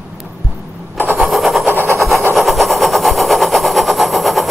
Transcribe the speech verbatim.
(no speech)